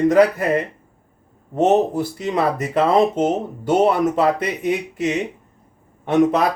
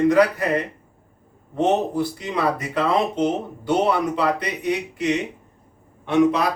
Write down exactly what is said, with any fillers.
केंद्रक है वो उसकी माध्यिकाओं को दो अनुपाते एक के अनुपात